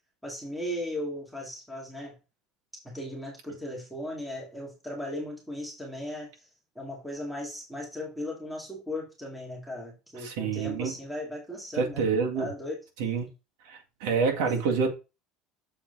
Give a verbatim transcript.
faço e-mail, faz, faz, né, atendimento por telefone. É, eu trabalhei muito com isso também, é, é uma coisa mais, mais tranquila para o nosso corpo também, né, cara? Que com o tempo, Sim, assim, vai, vai cansando, né? Tá certeza. doido. Sim. É, cara, inclusive eu